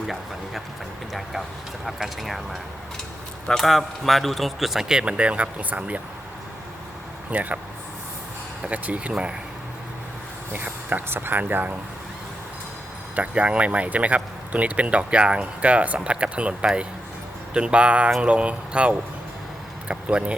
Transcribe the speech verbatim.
ยางฝั่งนี้ครับฝั่งนี้เป็นยางเก่าสภาพการใช้งานมาเราก็มาดูตรงจุดสังเกตเหมือนเดิมครับตรงสามเหลี่ยมเนี่ยครับแล้วก็ชี้ขึ้นมานี่ครับจากสะพานยางจากยางใหม่ๆใช่ไหมครับตรงนี้จะเป็นดอกยางก็สัมผัสกับถนนไปจนบางลงเท่ากับตัวนี้